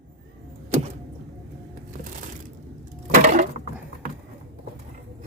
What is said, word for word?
(no speech)